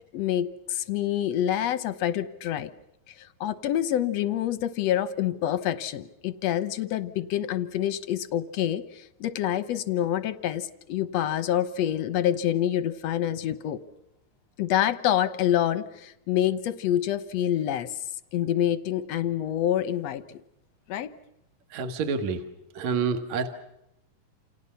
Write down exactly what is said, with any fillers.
makes me less afraid to try. Optimism removes the fear of imperfection. It tells you that begin unfinished is okay, that life is not a test you pass or fail, but a journey you refine as you go. That thought alone makes the future feel less intimidating and more inviting, right? Absolutely. And I